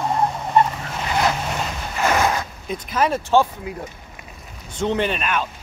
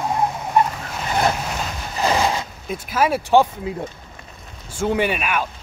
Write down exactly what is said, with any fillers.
It's kind of tough for me to zoom in and out.